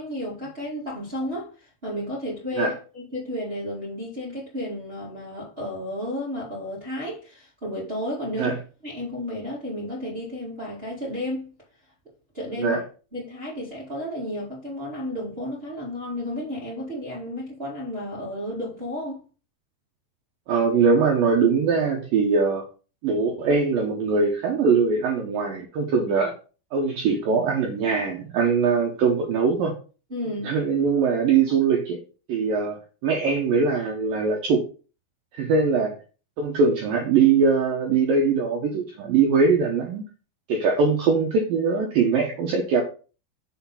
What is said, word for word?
nhiều các cái dòng sông á, mà mình có thể thuê Dạ. thuê thuyền này rồi mình đi trên cái thuyền, ờ, mà ở mà ở Thái. Còn buổi tối còn nếu Dạ. mẹ em không về đó thì mình có thể đi thêm vài cái chợ đêm. Chợ đêm Dạ. bên Thái thì sẽ có rất là nhiều các cái món ăn đường phố nó khá là ngon, thì không biết nhà em có thích đi ăn mấy cái quán ăn mà ở đường phố không? Ờ, Nếu mà nói đúng ra thì ờ, bố em là một người khá là lười ăn ở ngoài. Thông thường là ông chỉ có ăn ở nhà, ăn ờ, cơm vợ nấu thôi. Ừ. Nhưng mà đi du lịch ấy, thì ờ, mẹ em mới là là là chủ. Thế nên là thông thường chẳng hạn đi ờ, đi đây đi đó, ví dụ chẳng hạn đi Huế đi Đà Nẵng, kể cả ông không thích đi nữa thì mẹ cũng sẽ kéo